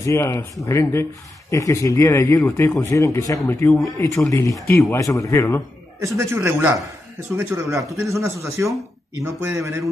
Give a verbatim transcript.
decía su gerente, es que si el día de ayer ustedes consideran que se ha cometido un hecho delictivo, a eso me refiero, ¿no? Es un hecho irregular, es un hecho irregular. Tú tienes una asociación y no puede venir un